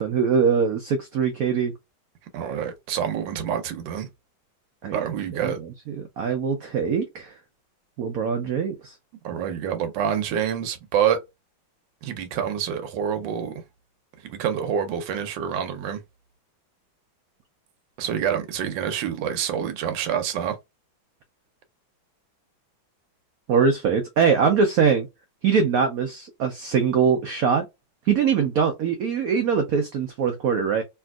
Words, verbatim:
Uh, six three K D. All right, so I'm moving to my two then. All right, who you got? I will take LeBron James. All right, you got LeBron James, but he becomes a horrible, he becomes a horrible finisher around the rim. So you got him. So he's gonna shoot like solely jump shots now. Or his fades. Hey, I'm just saying, he did not miss a single shot. He didn't even dunk. You, you know the Pistons fourth quarter, right?